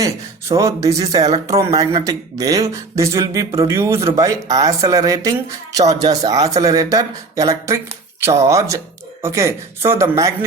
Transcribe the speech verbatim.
So this is electromagnetic wave. This will be produced by accelerating charges, accelerated electric charge. Okay, so the magnetic